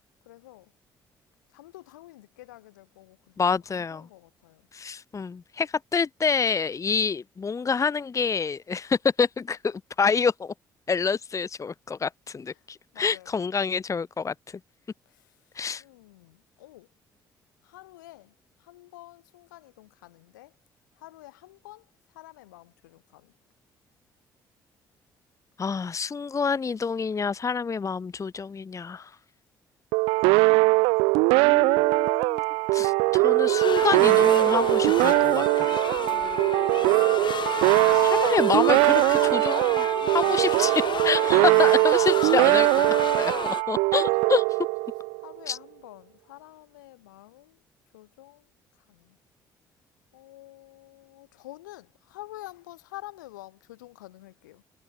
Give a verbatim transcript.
그래서 잠도 당연히 늦게 자게 될 거고 그렇게 당연한 맞아요. 것 같아요. 음, 해가 뜰 때 이 뭔가 하는 게 그 바이오 밸런스에 좋을 것 같은 느낌. 맞아요. 건강에 좋을 것 같은. 음, 오, 하루에 한 번 순간이동 가는데 하루에 한 번 사람의 마음 조종 가능. 아, 순간 이동이냐, 사람의 마음 조정이냐. 저는 순간 이동하고 싶을 것 같아요. 사람의 마음을 그렇게 조종하고 싶지, 쉽지 않을 것 같아요. 하루에 한 번 사람의 마음 조종 가능. 어, 저는 하루에 한 번 사람의 마음 조종 가능할게요.